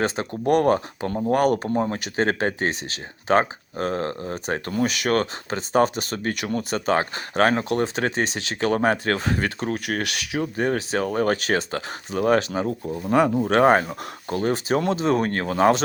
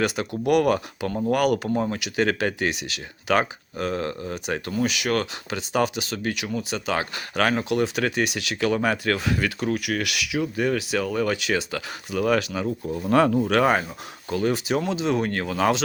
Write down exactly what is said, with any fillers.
триста кубова, по мануалу, по-моєму, чотири-п'ять тисяч. Так? Цей. Тому що представте собі, чому це так. Реально, коли в три тисячі кілометрів відкручуєш щуп, дивишся, олива чиста. Зливаєш на руку, вона, ну реально, коли в цьому двигуні, вона вже